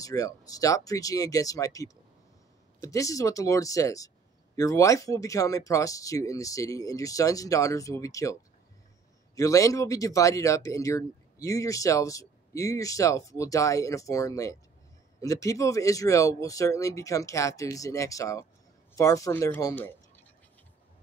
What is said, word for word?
Israel, stop preaching against my people. But this is what the Lord says. Your wife will become a prostitute in the city, and your sons and daughters will be killed. Your land will be divided up, and your you yourselves you yourself will die in a foreign land. And the people of Israel will certainly become captives in exile, far from their homeland.